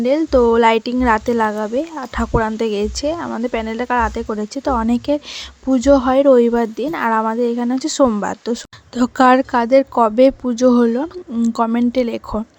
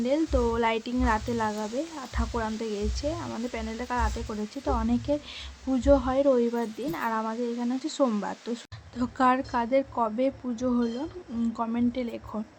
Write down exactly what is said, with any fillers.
প্যান্ডেল তো লাইটিং রাতে লাগাবে, ঠাকুর আনতে গেছে। আমাদের প্যান্ডেলটা রাতে করেছে, তো অনেকের পুজো হয় রবিবার দিন, আর আমাদের এখানে হচ্ছে সোমবার। তো তো কার কাদের কবে পুজো হলো কমেন্টে লেখো।